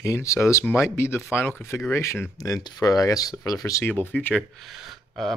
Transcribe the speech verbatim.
And so this might be the final configuration, and for I guess for the foreseeable future. Uh,